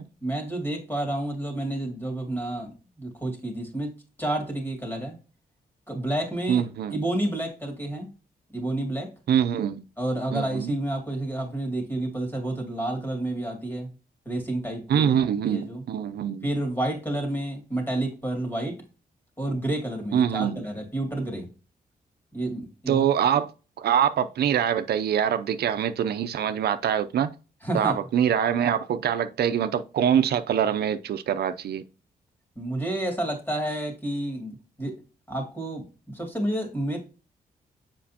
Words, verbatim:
मैं जो देख पा रहा हूँ, मतलब मैंने जब जब अपना जो खोज की थी, इसमें चार तरीके के कलर है। ब्लैक में हम्म हम्म इबोनी ब्लैक करके हैं, इबोनी ब्लैक। हम्म हम्म और अगर हम्म इसी में आपको, जैसे कि आपने देखी होगी पल्सर, बहुत लाल कलर में भी आती है, रेसिंग टाइप की हम्म हम्म होती है जो। हम्म हम्म फिर वाइट कलर में मेटालिक पर्ल वाइट, और ग्रे कलर में, ये हम्म चार हम्म। कलर है, प्यूटर ग्रे। ये ये तो आप आप अपनी राय बताइए यार। अब देखिए, हमें तो नहीं समझ में आता है उतना। तो आप अपनी राय में आपको क्या लगता है कि मतलब कौन सा कलर हमें चूज करना चाहिए? मुझे ऐसा लगता है कि ये आपको सबसे, मुझे मैं